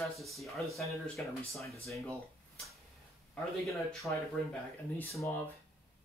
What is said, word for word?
to see, are the Senators going to re-sign Dzingel? Are they going to try to bring back Anisimov?